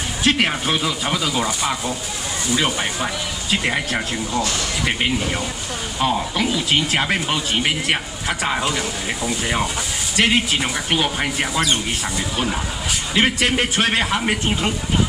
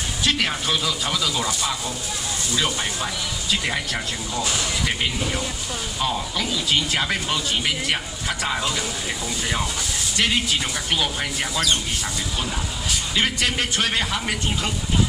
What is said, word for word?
这条头头差不多五六百块，五六百块，这条还真辛苦，这条免料。哦，讲有钱食免，无钱免食。较早好人在咧讲说哦，这你尽量甲煮好歹食，我两支送你滚啦。你要煎要吹要烘要煮汤。